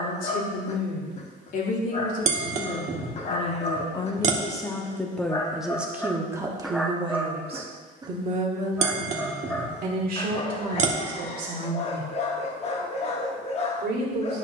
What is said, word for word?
until the moon. Everything was obscured, and I heard only the sound of the boat as its keel cut through the waves, the murmur, and in a short time it stopped sounding. Breathe